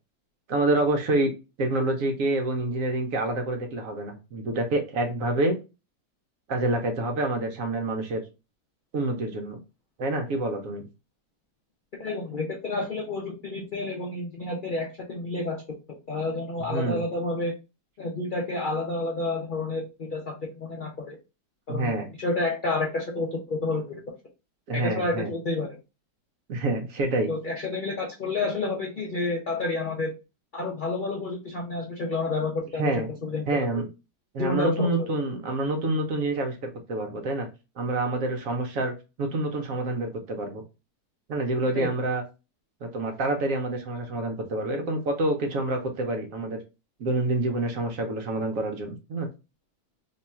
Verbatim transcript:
তো আমাদের অবশ্যই টেকনোলজিকে এবং ইঞ্জিনিয়ারিংকে আলাদা করে দেখলে হবে না, দুটাকে একভাবে কাজে লাগাতে হবে আমাদের সামনের মানুষের উন্নতির জন্য, তাই না? কি বলো তুমি? সেটাই বন্ধু, এক্ষেত্রে আসলে প্রযুক্তিবিদদের এবং ইঞ্জিনিয়ারদের একসাথে মিলে কাজ করতে হবে। তারা যেন আলাদা হুম। আলাদা ভাবে আহ, দুইটাকে আলাদা আলাদা ধরনের দুইটা সাবজেক্ট মনে না করে। কারণ হ্যাঁ, বিষয়টা একটা আরেকটার সাথে ওতপ্রোত ভাবে জড়িত আসলে। একটা হ্যাঁ, ছাড়া একটা হ্যাঁ, চলতেই পারে না। হ্যাঁ, সেটাই। তো একসাথে মিলে কাজ করলে আসলে হবে কি যে তাড়াতাড়ি আমাদের আরো ভালো ভালো প্রযুক্তি সামনে আসবে, সেগুলো আমরা ব্যবহার করতে আরো হ্যাঁ, সুবিধা নিতে হ্যাঁ, পারবো। আম- হ্যাঁ, আমরা জীবনটা আরো নতুন সহজ হবে। নতুন আমরা নতুন নতুন জিনিস আবিষ্কার করতে পারবো, তাই না? আমরা আমাদের সমস্যার নতুন নতুন সমাধান বের করতে পারবো, তাই না? যেগুলো দিয়ে সেটাই আমরা আহ, তোমার তাড়াতাড়ি আমাদের সমস্যার সমাধান করতে পারবো। এরকম কত কিছু আমরা করতে পারি আমাদের দৈনন্দিন জীবনের সমস্যাগুলো সমাধান করার জন্য, তাই না?